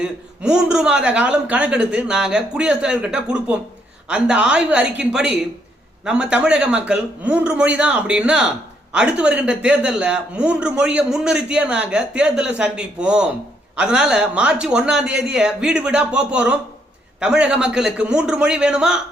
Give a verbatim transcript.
மூன்று மாத காலம் கணக்கெடுத்து நாங்கள் குடியரசுத் தலைவர்கிட்ட கொடுப்போம். அந்த ஆய்வு அறிக்கையின்படி நம்ம தமிழக மக்கள் மூன்று மொழி தான் அப்படின்னா அடுத்து வருகின்ற தேர்தலில் மூன்று மொழியை முன்னிறுத்தியே நாங்கள் தேர்தலை சந்திப்போம். அதனால மார்ச் ஒன்னாம் தேதியை வீடு வீடா போறோம். தமிழக மக்களுக்கு மூன்று மொழி வேணுமா?